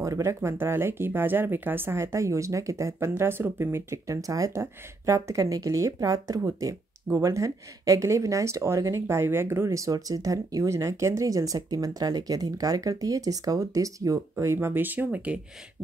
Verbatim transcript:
उर्वरक मंत्रालय की बाजार विकास सहायता योजना के तहत पंद्रह सौ रुपये मीट्रिक टन सहायता प्राप्त करने के लिए पात्र होते। Govardhan एग्लेविनाइज्ड organic bio agro resources धन योजना केंद्रीय जल शक्ति मंत्रालय के अधीन कार्य करती है, जिसका उद्देश्य मवेशियों में के